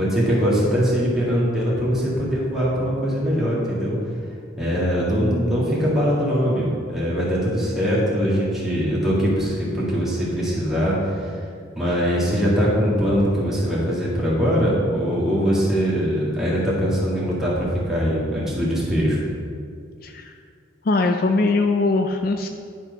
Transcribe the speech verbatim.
Pode ser que agora você está se liberando dela para você poder voar para uma coisa melhor, entendeu? É, não, não fica parado não, amigo. É, vai dar tudo certo. A gente, eu tô aqui para você, porque você precisar. Mas você já está com um plano do que você vai fazer por agora? Ou, ou você ainda está pensando em lutar para ficar aí antes do despejo? Ah, eu tô meio. Não sei.